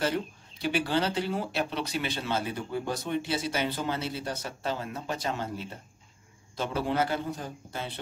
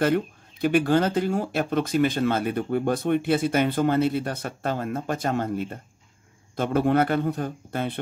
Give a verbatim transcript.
કર્યું કે ભાઈ ગણતરીનું એપ્રોક્સિમેશન માની લીધું કે બસો અઠ્યાસી ત્રણસો માની લીધા, સત્તાવનના પચાસ માની લીધા, તો આપણો ગુણાકાર શું થયો ત્રણસો